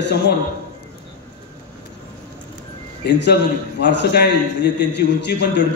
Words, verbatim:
समोर त्यांचं फारसं काय म्हणजे त्यांची उंची पण